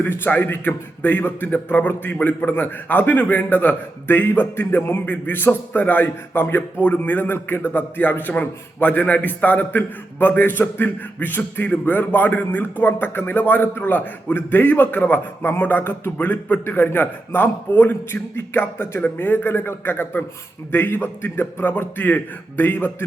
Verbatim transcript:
ായിരിക്കും ദൈവത്തിന്റെ പ്രവൃത്തിയും വെളിപ്പെടുന്നത്. അതിനു വേണ്ടത് ദൈവത്തിന്റെ മുമ്പിൽ വിശ്വസ്തരായി നാം എപ്പോഴും നിലനിൽക്കേണ്ടത് അത്യാവശ്യമാണ്. വചനാടിസ്ഥാനത്തിൽ, ഉപദേശത്തിൽ, വിശുദ്ധിയിലും വേർപാടിലും നിൽക്കുവാൻ തക്ക നിലവാരത്തിലുള്ള ഒരു ദൈവകൃപ നമ്മുടെ അകത്ത് വെളിപ്പെട്ട് കഴിഞ്ഞാൽ നാം പോലും ചിന്തിക്കാത്ത ചില മേഖലകൾക്കകത്ത് ദൈവത്തിന്റെ പ്രവൃത്തിയെ ദൈവത്തിന്